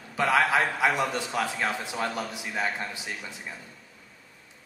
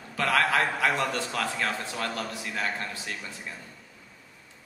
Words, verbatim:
But I, I, I love those classic outfits, so I'd love to see that kind of sequence again.